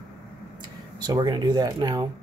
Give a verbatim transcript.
So we're going to do that now.